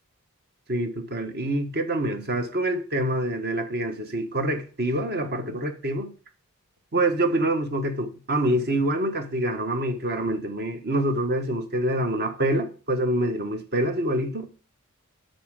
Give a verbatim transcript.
Sí, total. Y que también, ¿sabes? Con el tema de, de la crianza, sí, correctiva, de la parte correctiva, pues yo opino lo mismo que tú. A mí, sí, igual me castigaron, a mí claramente, me, nosotros le decimos que le dan una pela, pues a mí me dieron mis pelas igualito.